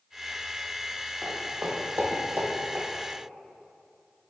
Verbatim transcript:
(no speech)